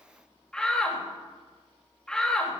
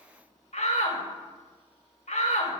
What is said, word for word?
(no speech)